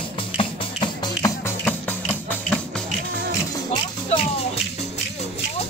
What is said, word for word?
Otto!